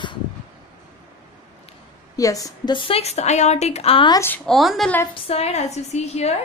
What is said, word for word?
Yes, the sixth aortic arch on the left side, as you see here,